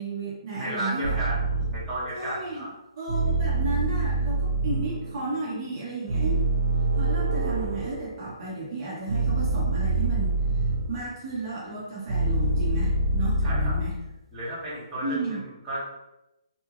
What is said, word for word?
เวในในร้านเดียวกันในโต๊ะเดียวกันเออแบบนั้นน่ะเราก็อีกนิดขอหน่อยดีอะไรอย่างเงี้ยพอเริ่มจะทำยังไงเออแต่ต่อไปเดี๋ยวพี่อาจจะให้เขาผสมอะไรที่มันมากขึ้นแล้วลดกาแฟลงจริงไหมเนาะใช่ครับไหมหรือถ้าเป็นอีกตัวเลือกหนึ่งก็